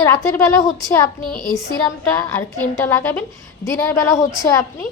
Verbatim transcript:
রাতের বেলা হচ্ছে আপনি এই সিরামটা আর ক্রিমটা লাগাবেন, দিনের বেলা হচ্ছে আপনি